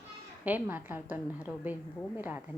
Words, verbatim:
ఏం మాట్లాడుతున్నారు? భీమ్ భూమి రాదని